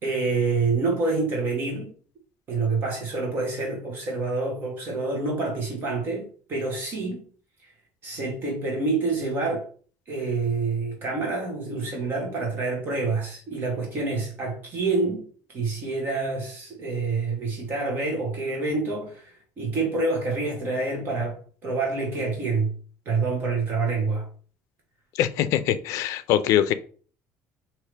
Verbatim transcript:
eh, no podés intervenir en lo que pase, solo puedes ser observador, observador no participante, pero sí se te permite llevar eh, cámara, un celular para traer pruebas. Y la cuestión es a quién quisieras eh, visitar, ver o qué evento y qué pruebas querrías traer para probarle qué a quién. Perdón por el trabalengua. Ok, ok.